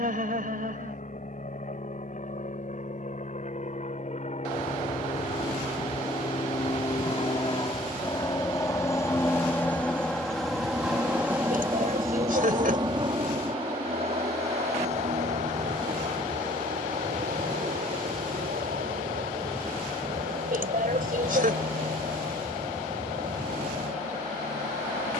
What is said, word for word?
(no speech)